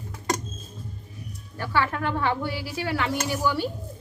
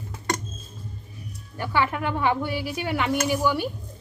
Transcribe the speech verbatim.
দেখো আঠাটা ভাব হয়ে গেছে, এবার নামিয়ে নেবো আমি।